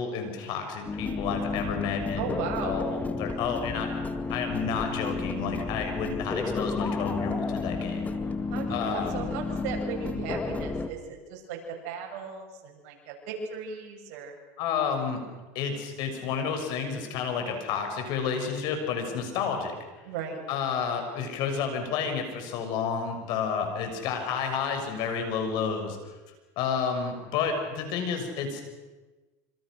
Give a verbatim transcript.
and toxic people I've ever met. Oh wow. They're, oh, and I, I am not joking. Like, I would not expose my twelve-year-old to that game. How do you, uh, so how does that bring you happiness? Is it just like the battles and like the victories, or? Um, it's it's one of those things. It's kind of like a toxic relationship, but it's nostalgic. Right. Uh, because I've been playing it for so long, the it's got high highs and very low lows. Um, but the thing is, it's